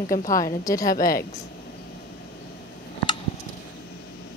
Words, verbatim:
pumpkin pie, and it did have eggs.